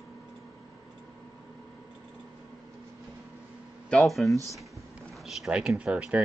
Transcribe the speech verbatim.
Dolphins striking first. Very